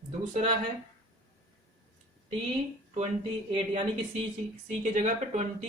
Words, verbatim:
दूसरा है T twenty eight यानी कि सी सी की जगह पे ट्वेंटी